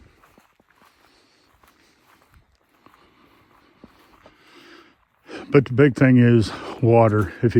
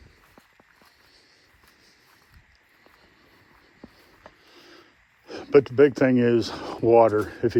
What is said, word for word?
But the big thing is water. If you